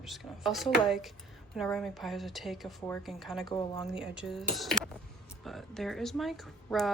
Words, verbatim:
I'm just gonna also like whenever I make pies, I take a fork and kind of go along the edges. But there is my crust.